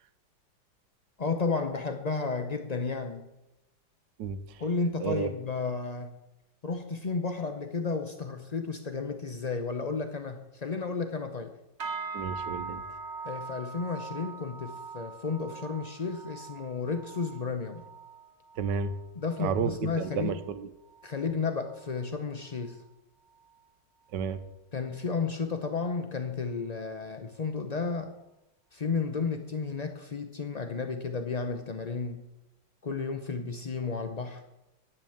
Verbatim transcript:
اه طبعا بحبها جدا يعني. مم. قول لي انت طيب، آه، آه، رحت فين بحر قبل كده واسترخيت واستجميت ازاي؟ ولا اقول لك انا، خليني اقول لك انا طيب. ماشي، قول لي انت. آه، في ألفين وعشرين كنت في فندق في شرم الشيخ اسمه ريكسوس بريميوم. تمام. ده في منطقة معروف اسمها جدا، ده خليج مشهور. خليج نبأ في شرم الشيخ. تمام. كان في أنشطة طبعا. كانت ال- الفندق ده في من ضمن التيم هناك في تيم أجنبي كده بيعمل تمارين كل يوم في البسيم وعلى البحر.